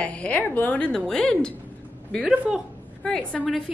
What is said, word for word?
A hair blowing in the wind. Beautiful. All right, so I'm gonna feed